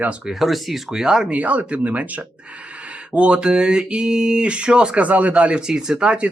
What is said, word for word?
російської армії, але тим не менше. От, і що сказали далі в цій цитаті?